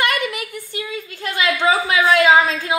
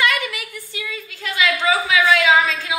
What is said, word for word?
decided to make this series because I broke my right arm and can only